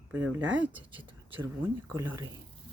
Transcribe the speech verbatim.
появляються червоні кольори.